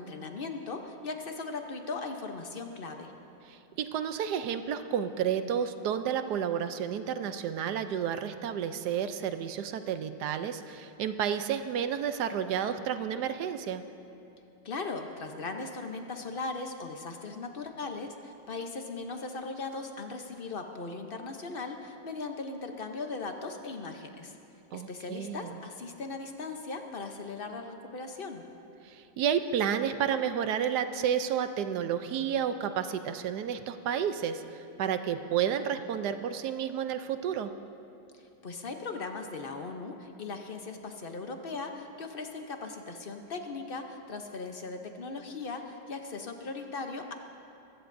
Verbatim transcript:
entrenamiento y acceso gratuito a información clave. ¿Y conoces ejemplos concretos donde la colaboración internacional ayudó a restablecer servicios satelitales en países menos desarrollados tras una emergencia? Claro, tras grandes tormentas solares o desastres naturales, países menos desarrollados han recibido apoyo internacional mediante el intercambio de datos e imágenes. Especialistas Ok. asisten a distancia para acelerar la recuperación. ¿Y hay planes para mejorar el acceso a tecnología o capacitación en estos países para que puedan responder por sí mismos en el futuro? Pues hay programas de la ONU y la Agencia Espacial Europea que ofrecen capacitación técnica, transferencia de tecnología y acceso prioritario a